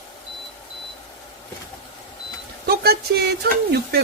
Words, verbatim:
똑같이 천육백